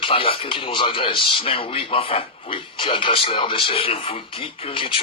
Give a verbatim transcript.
Enfin, la R Q T nous agresse. Ben oui, enfin, oui. Tu agresses la R D C. Je vous dis que... que tu